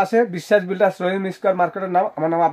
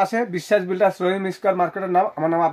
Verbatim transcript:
আছে বিশ্বাস বিল্ডার্স রহিম স্কয়ার মার্কেটের নাম। আমার নাম